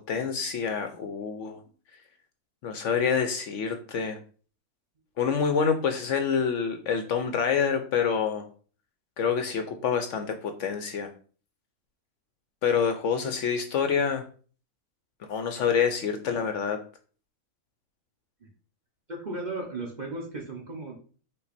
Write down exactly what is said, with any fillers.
Potencia, uh, no sabría decirte. Uno muy bueno pues es el, el Tomb Raider, pero creo que sí ocupa bastante potencia. Pero de juegos así de historia, no, no sabría decirte la verdad. ¿Tú has jugado los juegos que son como